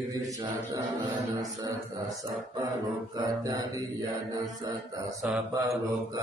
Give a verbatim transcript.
วิชาจารณสัตตสัพพะโลกาจาริยานัสสัตตสัพพะโลกา